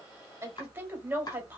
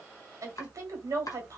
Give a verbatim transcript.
I could think of no hypothesis.